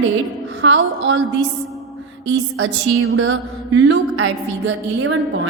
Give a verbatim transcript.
how all this is achieved. Look at figure eleven point